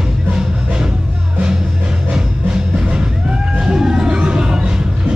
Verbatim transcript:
(no speech)